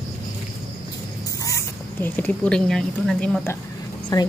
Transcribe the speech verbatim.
Oke, jadi puringnya itu nanti mau tak saling